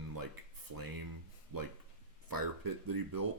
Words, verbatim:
like flame like fire pit that he built.